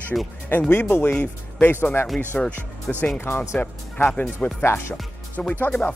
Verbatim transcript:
tissue. And we believe, based on that research, the same concept happens with fascia. So when we talk about